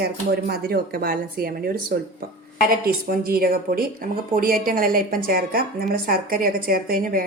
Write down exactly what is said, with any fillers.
ചേർക്കുമ്പോൾ ഒരു മധുരമൊക്കെ ബാലൻസ് ചെയ്യാൻ വേണ്ടി ഒരു സ്വല്പം അര ടീസ്പൂൺ ജീരകപ്പൊടി. നമുക്ക് പൊടിയേറ്റങ്ങളെല്ലാം ഇപ്പം ചേർക്കാം. നമ്മൾ ശർക്കരയൊക്കെ ചേർത്ത് കഴിഞ്ഞ്